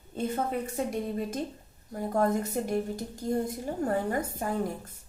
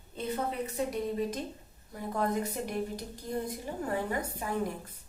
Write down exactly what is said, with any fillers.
F of এক্সের derivative মানে cause এক্সের ডেরিভেটিভ কী হয়েছিল মাইনাস সাইন এক্স